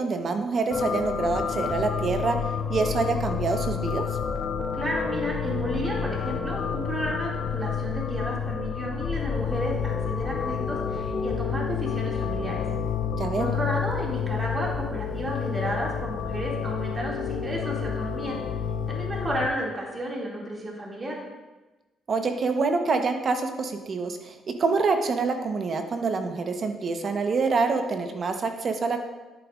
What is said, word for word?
donde más mujeres hayan logrado acceder a la tierra y eso haya cambiado sus vidas? Claro, mira, en Bolivia, por ejemplo, un programa de titulación de tierras permitió a miles de mujeres acceder a créditos y a tomar decisiones familiares. Ya veo. Por otro lado, en Nicaragua, cooperativas lideradas por mujeres aumentaron sus ingresos y autonomía. También mejoraron la educación y la nutrición familiar. Oye, qué bueno que hayan casos positivos. ¿Y cómo reacciona la comunidad cuando las mujeres empiezan a liderar o tener más acceso a la